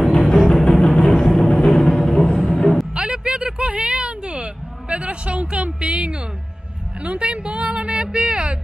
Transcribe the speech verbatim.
Olha o Pedro correndo! O Pedro achou um campinho. Não tem bola, né, Pedro?